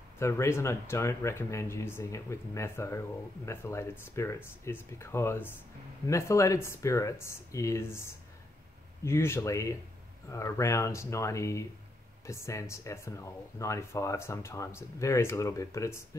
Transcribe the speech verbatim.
The reason I don't recommend using it with metho or methylated spirits is because methylated spirits is usually around ninety percent ethanol, ninety-five sometimes. It varies a little bit, but it's